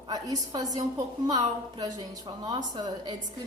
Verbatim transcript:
isso fazia um pouco mal pra gente. Fala, nossa, é discriminação.